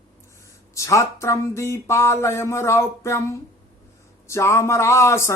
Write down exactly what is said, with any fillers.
छत्रम दीपालयम रौप्यम चामरास